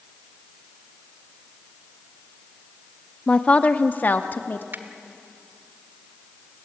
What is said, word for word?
My father himself took me